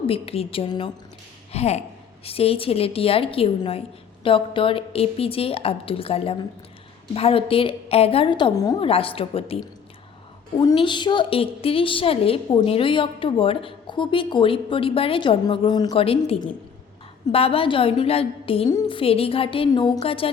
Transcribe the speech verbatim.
বিক্রির জন্য। হ্যাঁ, সেই ছেলেটি আর কেউ নয়, ডক্টর এপিজে আব্দুল কালাম, ভারতের এগারোতম রাষ্ট্রপতি। উনিশশো একত্রিশ সালে পনেরোই অক্টোবর খুবই গরিব পরিবারে জন্মগ্রহণ করেন তিনি। বাবা জয়নুল আবদিন ফেরিঘাটে নৌকা